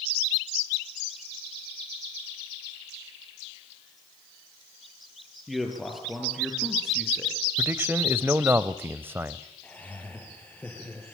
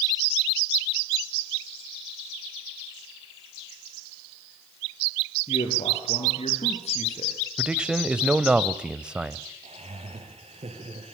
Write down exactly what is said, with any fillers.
You have lost one of your boots, you say. Prediction is no novelty in science.